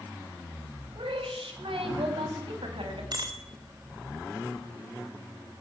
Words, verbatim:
Shine this paper cutter.